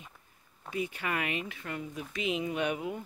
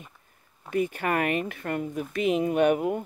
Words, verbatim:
be kind from the being level.